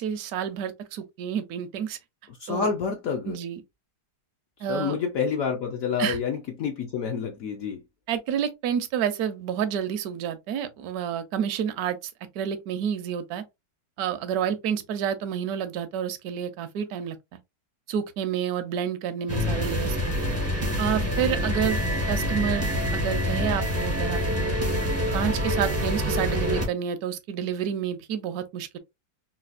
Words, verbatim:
से साल भर तक सूखती हैं ये पेंटिंग्स। तो साल भर तक? जी। अच्छा, अ मुझे पहली बार पता चला यानी कितनी पीछे मेहनत लगती है। जी। एक्रिलिक पेंट्स तो वैसे बहुत जल्दी सूख जाते हैं। व कमीशन आर्ट्स एक्रिलिक में ही ईज़ी होता है। अ, अगर ऑयल पेंट्स पर जाए तो महीनों लग जाता है और उसके लिए काफ़ी टाइम लगता है, सूखने में और ब्लेंड करने में सारे लेयर्स को। अ, फिर अगर कस्टमर अगर कहे आपको अगर आपको काँच के साथ फ्रेम्स के साथ डिलीवरी करनी है तो उसकी डिलीवरी में भी बहुत मुश्किल